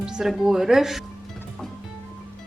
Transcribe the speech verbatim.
z reguły ryż.